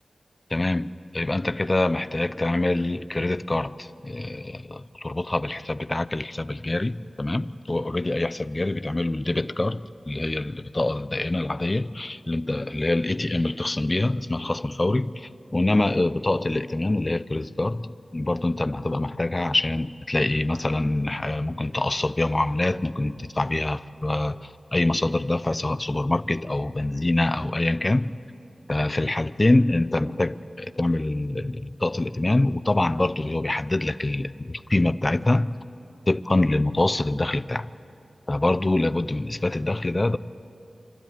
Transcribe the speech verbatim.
تمام، يبقى انت كده محتاج تعمل كريدت كارد، آه، تربطها بالحساب بتاعك، الحساب الجاري. تمام، هو اوريدي اي حساب جاري بيتعمل له الديبت كارد، اللي هي البطاقه الدائنه العاديه، اللي انت اللي هي الاي تي ام اللي بتخصم بيها، اسمها الخصم الفوري. وانما آه، بطاقه الائتمان اللي هي الكريدت كارد، برضو انت هتبقى محتاجها عشان تلاقي مثلا ح- ممكن تقسط بيها معاملات، ممكن تدفع بيها في آه، اي مصادر دفع، سواء سوبر ماركت او بنزينه او ايا كان. ففي الحالتين انت محتاج تعمل بطاقه الائتمان. وطبعا برضو هو بيحدد لك ال- القيمه بتاعتها طبقا لمتوسط الدخل بتاعك، فبرضو لابد من اثبات الدخل ده.